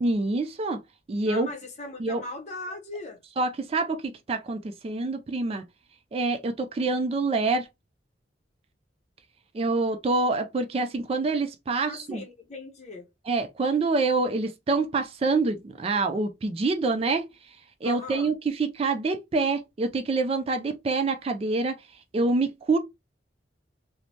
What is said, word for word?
Isso, e Ah, eu, mas isso é e muita eu, maldade. só que sabe o que que tá acontecendo, prima? É, eu tô criando ler, eu tô, porque assim, quando eles Como assim? passam, Não entendi. é, quando eu, eles estão passando ah, o pedido, né? Eu tenho Aham. que ficar de pé, eu tenho que levantar de pé na cadeira, eu me curvo